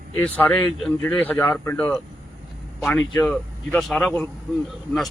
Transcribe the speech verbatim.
ਇਹ ਸਾਰੇ ਜਿਹੜੇ ਹਜ਼ਾਰ ਪਿੰਡ ਪਾਣੀ 'ਚ ਜਿਹਦਾ ਸਾਰਾ ਕੁਝ ਨਸ਼ਟ